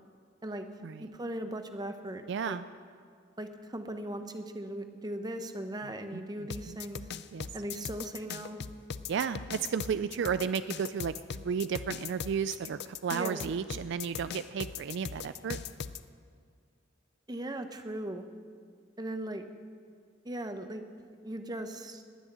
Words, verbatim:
and like you Right. put in a bunch of effort. Like Yeah. like the company wants you to do this or that, and you do these things, and Yes. they still say no. Yeah, it's completely true. Or they make you go through like three different interviews that are a couple hours Yeah. each, and then you don't get paid for any of that effort. Yeah, true. And then like, yeah, like you just